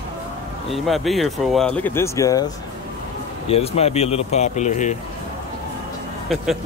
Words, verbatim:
You might be here for a while. Look at this, guys. Yeah, this might be a little popular here.